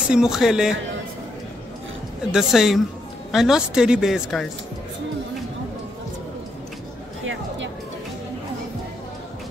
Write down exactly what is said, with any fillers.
Simukhele. The same. I lost teddy bears, guys.